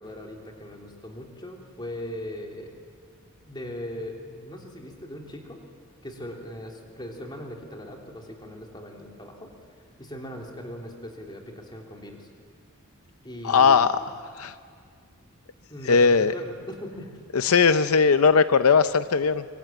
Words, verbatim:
ver ahorita que me gustó mucho fue de, no sé si viste, de un chico que su, eh, su, su hermano le quita la laptop así cuando él estaba en el trabajo y su hermano descargó una especie de aplicación con virus. Y... Ah, eh, sí, sí, sí, lo recordé bastante bien.